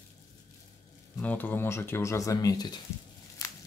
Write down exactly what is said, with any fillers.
Ну вот вы можете уже заметить.